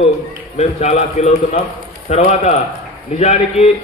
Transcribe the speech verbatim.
మేము చాలా ఫీల్ అవుతున్నాం. తర్వాత నిజానికి